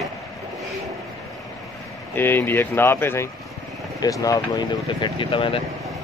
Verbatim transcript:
ये इंदी एक नाप है सही, इस नाप में इंदे उत्ते फिट किया वैंदा